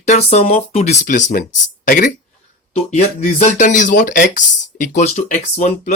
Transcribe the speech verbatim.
sum of two displacements. Agree? So here resultant is what? X equals to x one plus